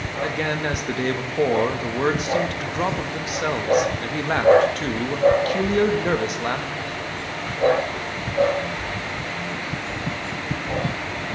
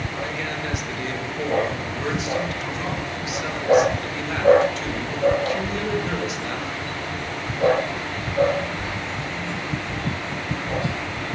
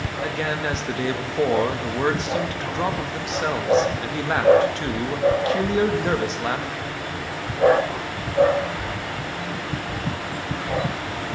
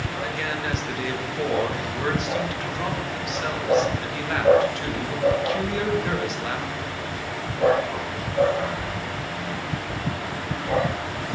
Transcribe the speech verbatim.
Again, as the day before, the words seemed to drop of themselves, and he laughed, too, a peculiar, nervous laugh.